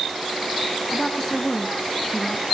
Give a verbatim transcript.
Ada apa, Sehun? Diba?